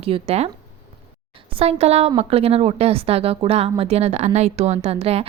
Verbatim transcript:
ಮುಗಿಯುತ್ತೆ. ಸಾಯಂಕಾಲ ಮಕ್ಕಳಿಗೇನಾದ್ರು ಹೊಟ್ಟೆ ಹಸಿದಾಗ ಕೂಡ ಮಧ್ಯಾಹ್ನದ ಅನ್ನ ಇತ್ತು ಅಂತಂದರೆ